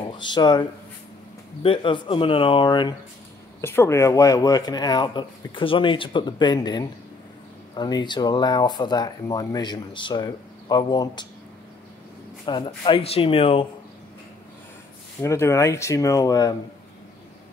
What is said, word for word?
So, bit of umming and ahhing. There's probably a way of working it out, but because I need to put the bend in, I need to allow for that in my measurements. So I want an eighty mil. I'm going to do an eighty mil um,